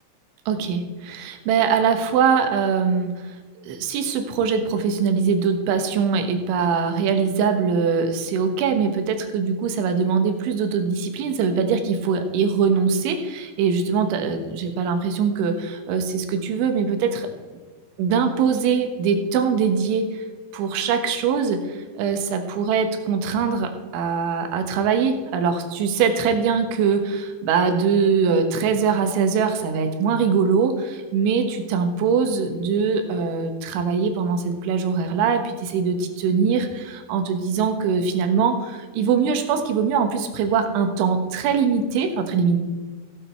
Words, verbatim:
OK. Beh, à la fois, hem, si ce projet de professionnaliser d'autres passions est est pas réalisable, heu, c'est OK, mais peut-être que du coup, ça va demander plus d'autodiscipline. Ça veut pas dire qu'il faut y renoncer et justement, tu as j'ai pas l'impression que, heu, c'est ce que tu veux, mais peut-être d'imposer des temps dédiés pour chaque chose, heu, ça pourrait te contraindre à à travailler. Alors tu sais très bien que, bah, de, heu, treize heures à seize heures, ça va être moins rigolo, mais tu t'imposes de, heu, travailler pendant cette plage horaire-là et puis tu essayes de t'y tenir en te disant que finalement, il vaut mieux je pense qu'il vaut mieux en plus prévoir un temps très limité, enfin très limité